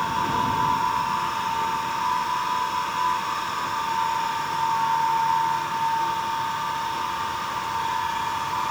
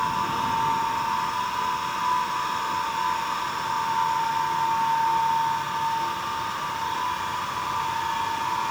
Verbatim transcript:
(no speech)